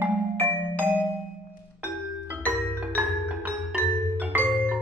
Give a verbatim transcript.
(no speech)